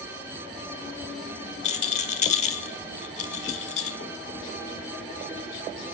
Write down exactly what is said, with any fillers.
(no speech)